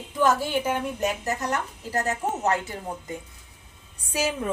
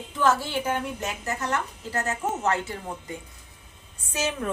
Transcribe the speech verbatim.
একটু আগেই এটা আমি ব্ল্যাক দেখালাম, এটা দেখো হোয়াইটের মধ্যে সেম